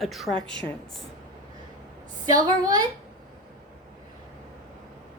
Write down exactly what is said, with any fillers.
attractions. Silverwood?